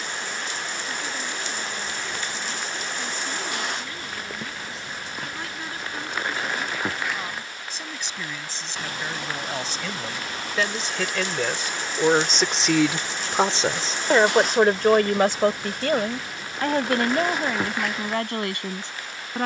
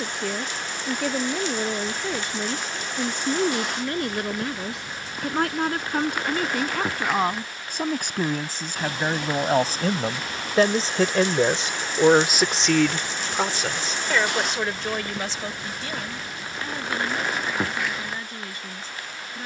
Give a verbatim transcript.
here and given me a little encouragement and smooth many little matters, it might not have come to anything after all. Some experiences have very little else in them than this hit and miss or succeed process. Aware of what sort of joy you must both be feeling, I have been in no hurry with my congratulations.